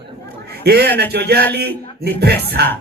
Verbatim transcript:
Yeye anachojali ni pesa.